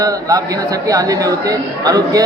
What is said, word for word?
लाभ घेण्यासाठी आलेले होते. आरोग्य